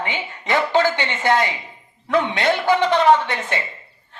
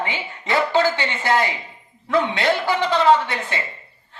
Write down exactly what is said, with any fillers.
ఎప్పుడు తెలిసాయి? నువ్వు మేల్కొన్న తర్వాత తెలిసే.